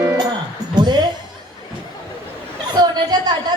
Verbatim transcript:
पुढे सोन्याच्या ताटात